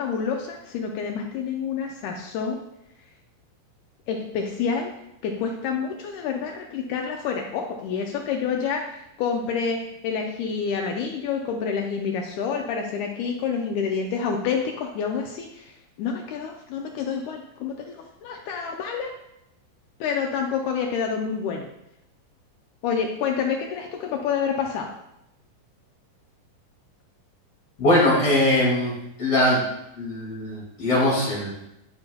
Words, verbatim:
fabulosas, sino que además tienen una sazón especial que cuesta mucho de verdad replicarla afuera. Ojo, y eso que yo ya compré el ají amarillo y compré el ají Mirasol para hacer aquí con los ingredientes auténticos, y aún así no me quedó, no me quedó igual. Como te digo, no estaba mala, pero tampoco había quedado muy buena. Oye, cuéntame, ¿qué crees tú que me puede haber pasado? Bueno, eh, la, digamos, el